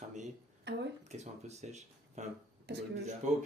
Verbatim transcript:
cramé, ah ouais, une question un peu sèche. Enfin, parce que bizarre. Je sais pas,